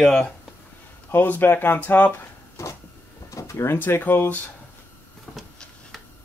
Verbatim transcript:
Uh, hose back on top, your intake hose.